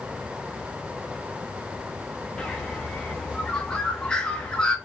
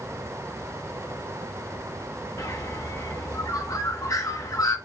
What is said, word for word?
(no speech)